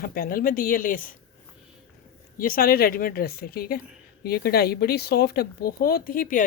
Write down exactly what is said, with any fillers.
Panel में दी है less. ये सारे रेडीमेड ड्रेस है, ठीक है। ये कढ़ाई बड़ी सॉफ्ट है, बहुत ही प्यारी।